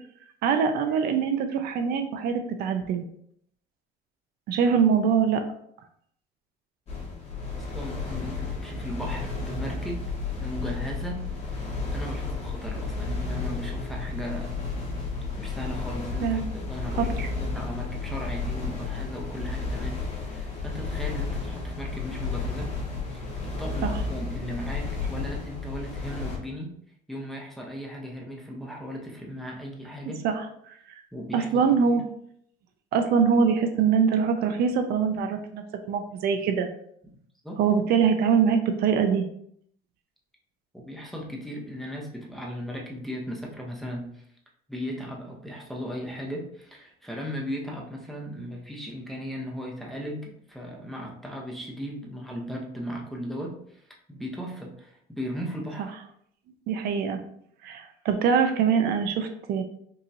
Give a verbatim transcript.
على أمل إن أنت تروح هناك وحياتك تتعدل. شايف الموضوع لأ. أصلا تمشي في البحر بمركب مجهزة، أنا بشوفها خطر أصلا، يعني أنا بشوفها حاجة مش سهلة خالص. لا أنا خطر. على مركب شرعي دي مجهزة وكل حاجة تمام، فأنت تخيل إن أنت تحط في مركب مش مجهزة، الطاقم أصلا اللي معاك ولا أنت ولا تهمه بجنيه، يوم ما يحصل أي حاجة يرميك في البحر ولا تفرق معاه أي حاجة. صح. أصلا هو أصلا هو بيحس إن أنت روحك رخيصة طالما أنت عرضت نفسك لموقف زي كده، هو بالتالي هيتعامل معاك بالطريقة دي. وبيحصل كتير إن ناس بتبقى على المراكب ديت مسافرة مثلا، بيتعب أو بيحصل له أي حاجة، فلما بيتعب مثلا مفيش إمكانية إن هو يتعالج، فمع التعب الشديد مع البرد مع كل دوت بيتوفى، بيرموه في البحر. صح، دي حقيقة. طب تعرف كمان أنا شفت